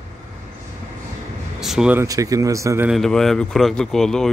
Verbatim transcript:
Suların çekilmesi nedeniyle bayağı bir kuraklık oldu. O